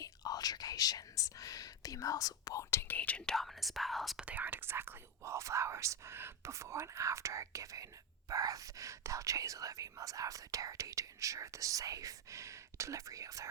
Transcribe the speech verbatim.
altercations. Females won't engage in dominance battles, but they aren't exactly wallflowers. Before and after giving birth, they'll chase other females out of their territory to ensure the safe delivery of their